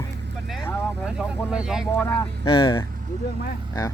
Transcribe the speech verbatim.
สองคนเลยสองบอนะเออรู้เรื่องไหม